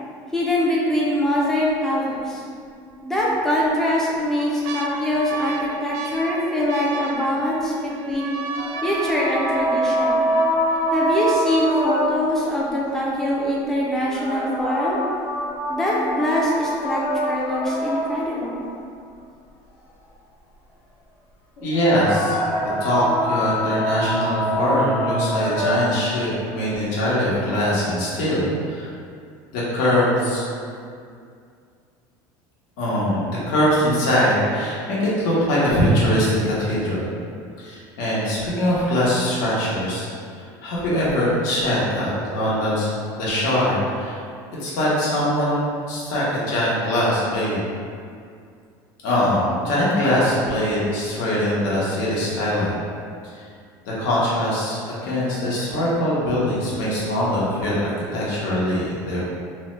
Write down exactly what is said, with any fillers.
hidden between mosaic towers. That contrast makes Tokyo's architecture feel like a balance between future and tradition. Have you seen photos of the Tokyo International Forum? That glass structure looks incredible. Yes, the Tokyo International Forum looks like a giant ship made entirely of glass and steel. The curves, um, the curves inside make it look like a futuristic cathedral. And speaking of glass structures, have you ever checked out on the, the shard? It's like someone stuck a giant glass blade, um, giant glass blade straight in the city skyline. The contrast against the historical buildings makes London feel architecturally lived.